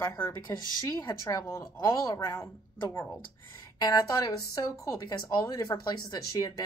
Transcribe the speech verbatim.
by her because she had traveled all around the world. And I thought it was so cool because all the different places that she had been